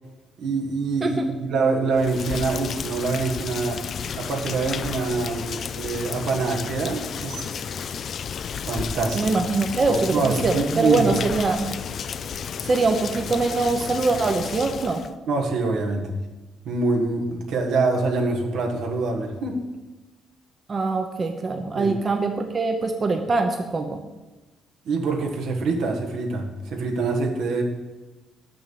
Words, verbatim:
Y, y la, la bencena, no la bencena, aparte de la bencena, eh, apanada, fantástico. Me imagino que debe ser demasiado, pero bueno, sería, sería un poquito menos saludable, ¿sí o no? No, sí, obviamente. Muy, que ya, o sea, ya no es un plato saludable. Ah, ok, claro. Ahí cambia porque, pues por el pan, supongo. Y porque se frita, se frita, se frita en aceite